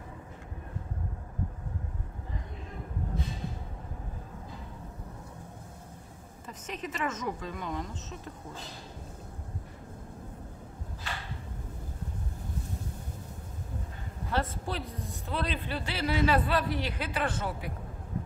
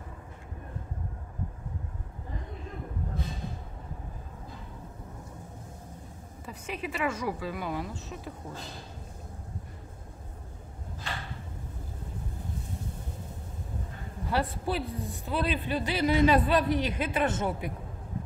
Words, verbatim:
Та все хитрожопые, мама, ну что ты хочешь? Господь створив людину і назвав її хитрожопик.